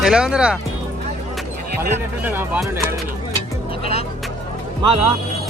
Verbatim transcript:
ఎలా ఉందిరా? మాదా